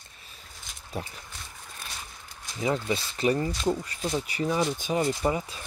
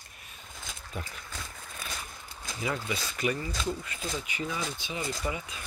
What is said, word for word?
Tak, jinak bez skleníku už to začíná docela vypadat